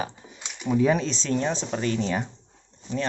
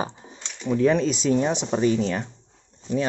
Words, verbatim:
Kemudian isinya seperti ini ya. Ini